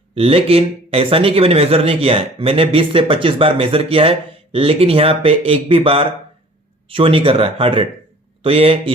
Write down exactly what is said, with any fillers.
लेकिन ऐसा नहीं कि मैंने मेजर नहीं किया है, मैंने बीस से पच्चीस बार मेजर किया है, लेकिन यहां पे एक भी बार शो नहीं कर रहा है हार्ट रेट। तो ये